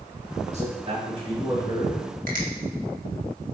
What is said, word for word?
Was it that which people had heard?